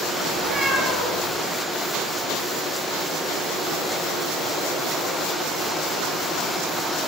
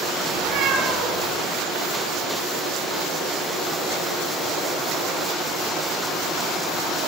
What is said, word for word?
(no speech)